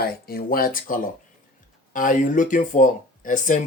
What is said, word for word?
in white color. Are you looking for a simple